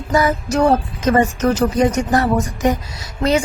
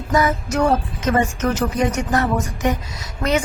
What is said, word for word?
जितना जो आपके पास जो भी है जितना आप हो सकते हैं मेरे